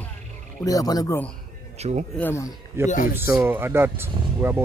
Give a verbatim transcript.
We're there up on the ground. True. Yeah, man. Yep, yeah, so at that, we're about